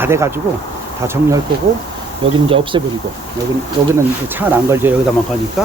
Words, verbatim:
다 돼가지고 다 정리할 거고, 여기는 이제 없애버리고, 여기, 여기는 창을 안 걸죠. 여기다만 거니까